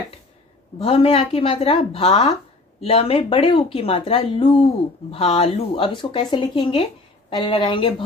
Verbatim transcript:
भ में आ की मात्रा भा, ल में बड़े ऊ की मात्रा लू, भालू। अब इसको कैसे लिखेंगे, पहले लगाएंगे